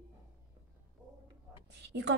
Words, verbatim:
ఈ